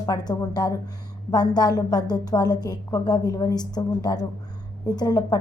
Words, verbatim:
పడుతూ ఉంటారు. బంధాలు బంధుత్వాలకి ఎక్కువగా విలువనిస్తూ ఉంటారు. ఇతరుల